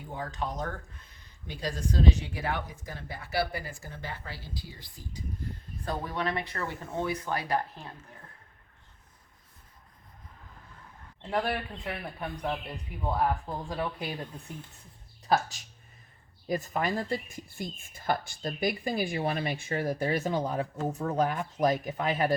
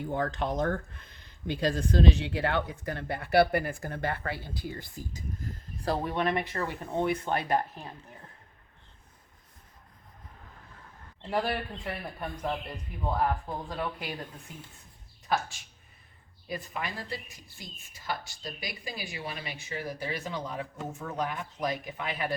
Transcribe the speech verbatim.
you are taller, because as soon as you get out, it's going to back up and it's going to back right into your seat. So we want to make sure we can always slide that hand there. Another concern that comes up is people ask, well, is it okay that the seats touch? It's fine that the t- seats touch. The big thing is you want to make sure that there isn't a lot of overlap. Like if I had a